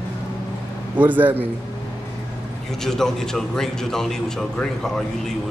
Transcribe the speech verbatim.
What does that mean? You just don't get your green, you just don't leave with your green card, you leave with